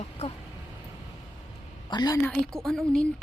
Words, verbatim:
Ka. Ala na ay ko anong ninto.